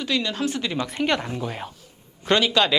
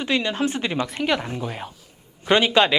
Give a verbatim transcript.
수도 있는 함수들이 막 생겨나는 거예요. 그러니까